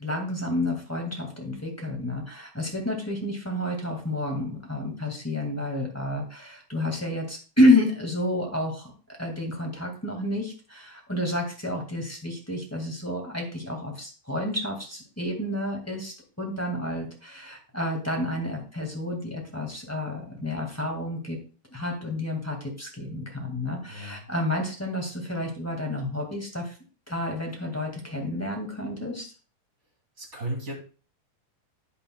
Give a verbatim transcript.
langsam 'ne Freundschaft entwickeln, ne? Es wird natürlich nicht von heute auf morgen, ähm, passieren, weil, äh, du hast ja jetzt so auch, äh, den Kontakt noch nicht. Und du sagst ja auch, dir ist wichtig, dass es so eigentlich auch auf Freundschaftsebene ist und dann halt, äh, dann eine Person, die etwas, äh, mehr Erfahrung gibt hat und dir 'n paar Tipps geben kann, ne? Ja. Äh, meinst du denn, dass du vielleicht über deine Hobbys da f da eventuell Leute kennenlernen könntest? Es könnte je